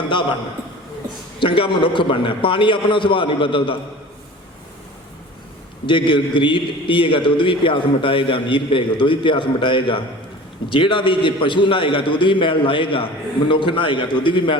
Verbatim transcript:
ਬੰਦਾ ਬਣਨਾ, ਚੰਗਾ ਮਨੁੱਖ ਬਣਨਾ। ਪਾਣੀ ਆਪਣਾ ਸੁਭਾਅ ਨਹੀਂ ਬਦਲਦਾ, ਜੇ ਗਰੀਬ ਪੀਏਗਾ ਤਾਂ ਉਹਦੀ ਵੀ ਪਿਆਸ ਮਿਟਾਏਗਾ, ਅਮੀਰ ਪੀਏਗਾ ਤਾਂ ਉਹਦੀ ਪਿਆਸ ਮਿਟਾਏਗਾ। ਜਿਹੜਾ ਵੀ ਜੇ ਪਸ਼ੂ ਨਹਾਏਗਾ ਤਾਂ ਉਹਦੀ ਵੀ ਮੈਲ ਲਾਏਗਾ, ਮਨੁੱਖ ਨਹਾਏਗਾ ਤਾਂ ਉਹਦੀ ਵੀ ਮੈਲ